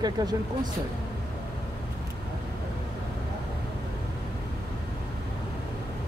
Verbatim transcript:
que é que a gente consegue.